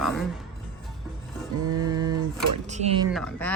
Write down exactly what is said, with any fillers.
Um, mm, fourteen, not bad.